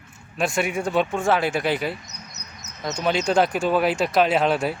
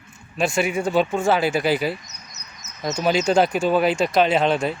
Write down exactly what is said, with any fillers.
नर्सरीत इथं भरपूर झाड आहेत काही काही. आता तुम्हाला इथं दाखवतो बघा, इथं काळी हळद आहे.